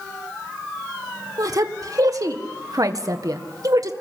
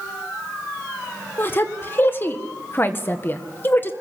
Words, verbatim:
What a pity, cried Sepia. You were just